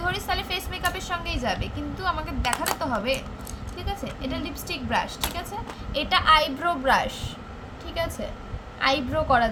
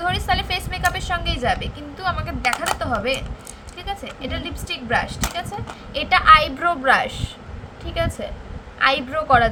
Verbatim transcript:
ধরিস তাহলে ফেস মেকআপের সঙ্গেই যাবে, কিন্তু আমাকে দেখাতে তো হবে, ঠিক আছে। এটা লিপস্টিক ব্রাশ, ঠিক আছে। এটা আইব্রো ব্রাশ, ঠিক আছে, আইব্রো করা